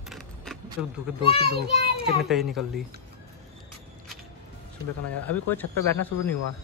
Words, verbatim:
दो दो दो कितनी तेज निकल ली। सुबह का नजारा। अभी कोई छत पे बैठना शुरू नहीं हुआ।